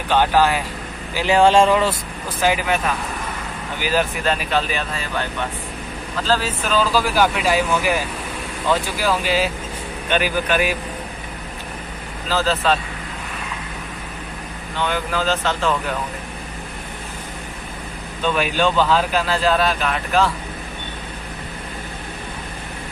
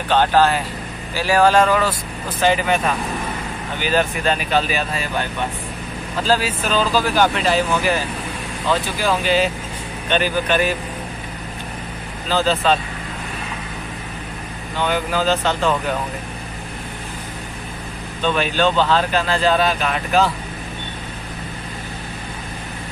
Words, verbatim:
काटा है। पहले वाला रोड उस उस साइड में था, अब इधर सीधा निकाल दिया था ये बाईपास। मतलब इस रोड को भी काफ़ी टाइम हो गया हो चुके होंगे, करीब करीब नौ दस साल नौ नौ दस साल तो हो गए होंगे। तो भाई लो बाहर का नज़ारा घाट का।